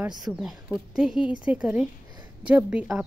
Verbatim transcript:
और सुबह उठते ही इसे करें। जब भी आप